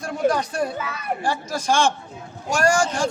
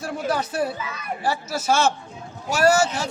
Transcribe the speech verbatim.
এর মধ্যে আসছে একটা সাপ কয়েক